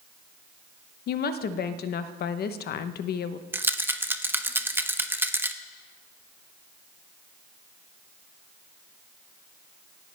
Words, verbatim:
You must have banked enough by this time to be able...